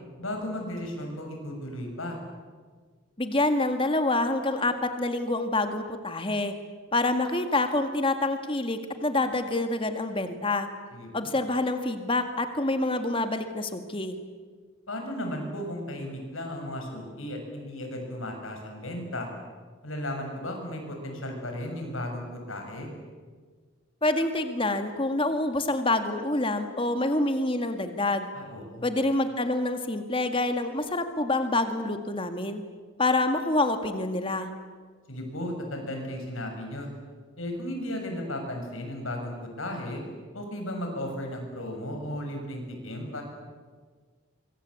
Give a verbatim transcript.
bago magdesisyon kung itutuloy pa. Bigyan ng dalawa hanggang apat na linggo ang bagong putahe para makita kung tinatangkilik at nadadagdagan ang benta. Obserbahan ang feedback at kung may mga bumabalik na suki. Paano naman po kung tahimik lang ang mga suki at hindi agad tumataas ang benta? Malalaman mo ba kung may potensyal pa rin yung bagong putahe? Pwedeng tignan kung nauubos ang bagong ulam o may humihingi ng dagdag. Ah, oo. Pwede rin magtanong ng simple gaya ng masarap po ba ang bagong luto namin para makuha ang opinyon nila. Sige po, tatandaan ko yung sinabi nyo. Eh kung hindi agad napapansin ang bagong putahe, okay bang mag-offer ng promo o libreng tikim pa